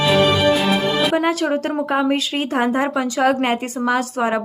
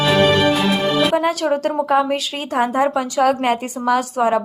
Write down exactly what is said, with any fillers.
તાલુકાના ચડોતર મુકામે શ્રી ધાંધાર પંચાલ જ્ઞાતિ સમાજ દ્વારા